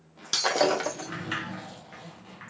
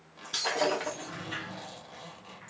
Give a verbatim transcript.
(no speech)